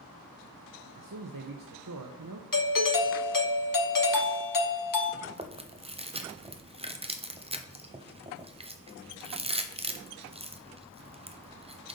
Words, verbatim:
As soon as they reach the shore, you know.